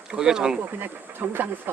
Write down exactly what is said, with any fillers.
거기가 장 그냥 정상서.